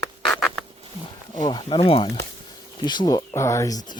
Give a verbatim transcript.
О, нормально. Пішло. Ай,